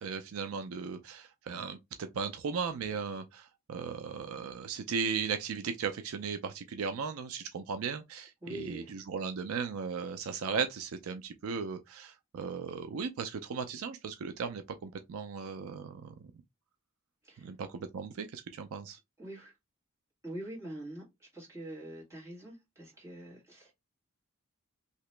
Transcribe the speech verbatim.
heu, finalement de enfin, peut-être pas un trauma, mais heu heu, c'était une activité que tu affectionnais particulièrement, donc si je comprends bien et Oui. du jour au lendemain, heu, ça s'arrête. C'était un petit peu, heu heu, oui, presque traumatisant. Je pense que le terme n'est pas complètement, heu, n'est pas complètement mauvais. Qu'est-ce que tu en penses? Oui, oui, oui, ben, non, je pense que tu as raison parce que